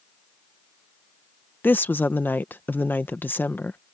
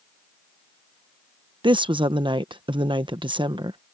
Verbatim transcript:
this was on the night of the ninth of december.